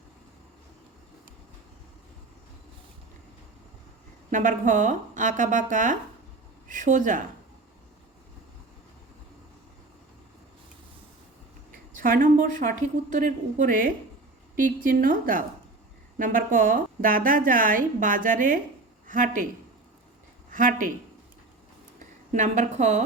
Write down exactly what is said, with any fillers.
Number ঘ আঁকা বাঁকা সোজা। ছয় নম্বর সঠিক উত্তরের উপরে টিক চিহ্ন দাও। নাম্বার ক দাদা যায় বাজারে হাটে হাটে। নাম্বার খ